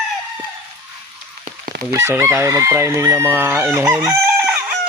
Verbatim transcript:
Mag-start na tayo mag-priming ng mga inahin.